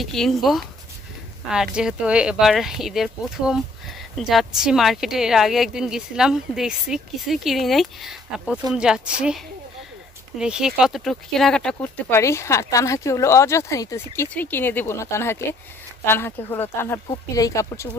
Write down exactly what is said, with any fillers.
কিনবো। আর যেহেতু এবার ঈদের প্রথম যাচ্ছি মার্কেটে, এর আগে একদিন গেছিলাম দেখছি কিছুই কিনি নেই, আর প্রথম যাচ্ছি দেখি কতটুকু কেনাকাটা করতে পারি। আর তানহাকে হলো অযথা নিতেছি, কিছুই কিনে দেবো না তানহাকে। তানহাকে হলো তানহার ফুপ্পির এই কাপড় চোপড়